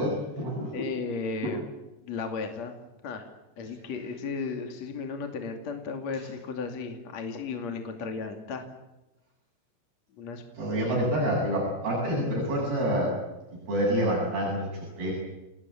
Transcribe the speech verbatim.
Eh, la fuerza. Ah, así que ese, ese sí, uno no tener tanta fuerza y cosas así. Ahí sí uno le encontraría ventaja. Unas Todavía más piernas. ventaja. Digo, aparte de super fuerza y poder levantar mucho peso.